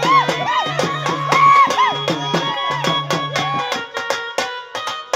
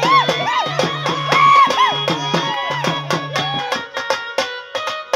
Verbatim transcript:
(no speech)